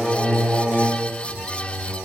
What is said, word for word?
(no speech)